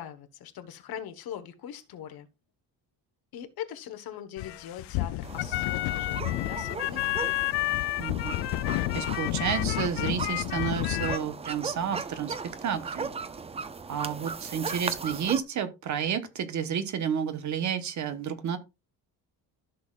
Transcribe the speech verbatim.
настраиваться, чтобы сохранить логику истории. И это все на самом деле делает театр особенно живым и особенно интересным. Мгм. То есть, получается, зритель становится прям соавтором спектакля. А вот интересно, есть э, проекты, где зрители могут влиять э, друг на